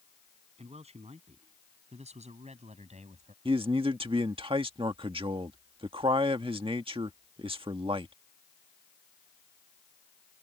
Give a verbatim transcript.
And well she might be, for this was a red-letter day with her. He is neither to be enticed nor cajoled. The cry of his nature is for light.